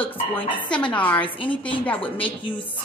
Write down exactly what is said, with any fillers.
going to seminars, anything that would make you